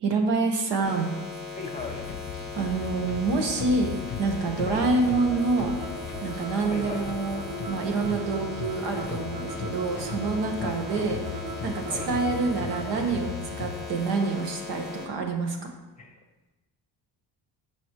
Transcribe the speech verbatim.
平林さん、あの、もし、なんかドラえもんの、なんか何でも、まあ、いろんな道具あると思うんですけど、その中で、なんか使えるなら何を使って何をしたいとかありますか？